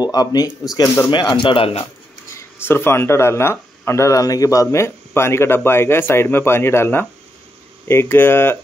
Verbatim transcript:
तो आपने उसके अंदर में अंडा डालना, सिर्फ अंडा डालना। अंडा डालने के बाद में पानी का डब्बा आएगा, साइड में पानी डालना। एक